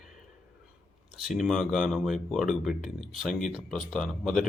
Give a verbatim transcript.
Cinema గానం వైపు అడుగుపెట్టింది. సంగీత ప్రస్థానం మొదటి